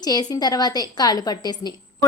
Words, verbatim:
చేసిన తర్వాతే కాళ్ళు పట్టేసినాయి.